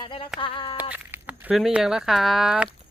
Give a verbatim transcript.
ได้แล้วครับคืนไม่ยังแล้วครับ